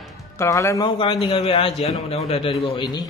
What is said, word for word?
Kalau kalian mau, kalian tinggal W A aja, nomornya udah ada di bawah ini.